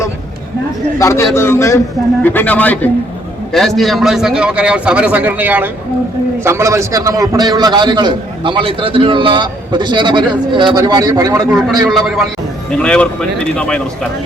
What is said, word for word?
നടത്തിയെടുത്ത് നിന്ന് വിഭിന്നമായിട്ട് K S T employees സംഘം നമുക്കറിയാം സമര സംഘടനയാണ്. ശമ്പള പരിഷ്കരണം ഉൾപ്പെടെയുള്ള കാര്യങ്ങൾ നമ്മൾ ഇത്തരത്തിലുള്ള പ്രതിഷേധ പരിപാടി പണിമുടക്ക് ഉൾപ്പെടെയുള്ള പരിപാടി. നിങ്ങളേവർക്കും വിനീതമായ നമസ്കാരം.